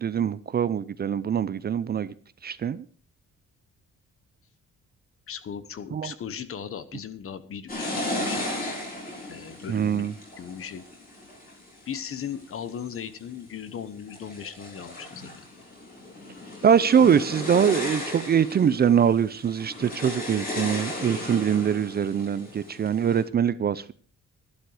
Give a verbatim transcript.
Dedim hukuka mı gidelim, buna mı gidelim? Buna gittik işte. Psikolog çok, Ama... psikoloji daha da bizim daha bir bölüm hmm. gibi bir şey. Biz sizin aldığınız eğitimin yüzde on, yüzde on beşini almışız zaten. Ya şey oluyor, siz daha çok eğitim üzerine alıyorsunuz işte, çocuk eğitimi, eğitim bilimleri üzerinden geçiyor. Yani öğretmenlik vasfı